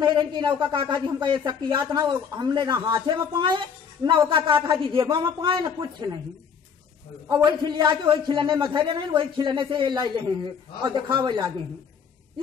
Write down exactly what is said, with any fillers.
की नौका काका जी हमका ये शक्तियात ना हमने ना हाथे में पाए नौका काका जी जेबा में पाए ना कुछ नहीं और वही छिलिया के वही छिलने में धरे नहीं वही छिलने से लाई ले हैं और दिखावे लागे हैं।